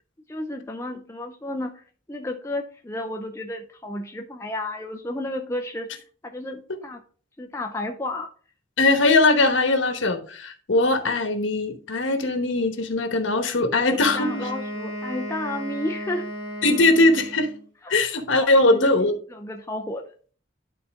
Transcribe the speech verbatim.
就是怎么怎么说呢？那个歌词我都觉得好直白呀，有时候那个歌词它就是大就是大白话。哎，还有那个，还有那首"我爱你，爱着你"，就是那个老鼠爱大像老鼠爱大米，对对对对，哎呀，我都我这首歌超火的。